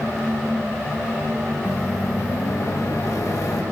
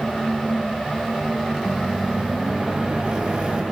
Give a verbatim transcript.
(no speech)